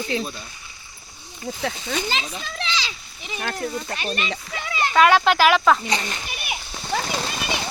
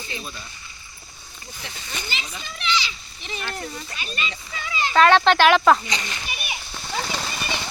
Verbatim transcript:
ತಾಳಪ್ಪ ತಾಳಪ್ಪ